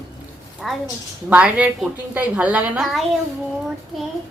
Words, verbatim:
বাইরের কোটিংটাই ভাল লাগে না।